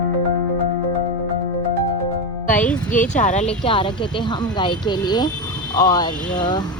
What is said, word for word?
guys ये चारा लेके आ रखे थे हम गाय के लिए और